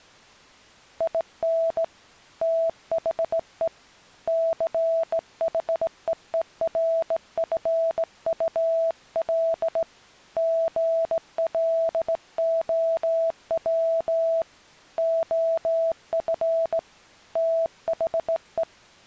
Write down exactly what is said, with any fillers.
(no speech)